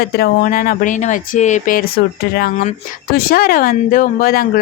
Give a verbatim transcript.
பத்திர ஓணன் அப்படின்னு வச்சு பேர் சூட்டுறாங்க. துஷாரை வந்து ஒன்பதாம்